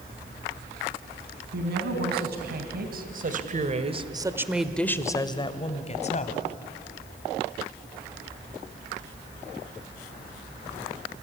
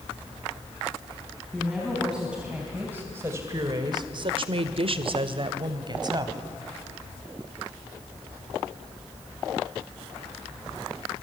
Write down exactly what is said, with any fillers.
You never were such pancakes, such purees, such made dishes as that woman gets up.